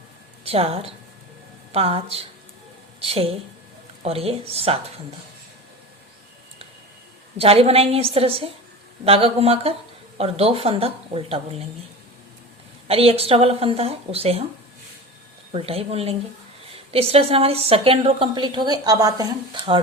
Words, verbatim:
चार, पाँच, छः और ये सात फंदा। जाली बनाएंगे इस तरह से धागा घुमाकर और दो फंदा उल्टा बुन लेंगे। और ये एक्स्ट्रा वाला फंदा है उसे हम उल्टा ही बुन लेंगे। तो इस तरह से हमारी सेकेंड रो कंप्लीट हो गई। अब आते हैं थर्ड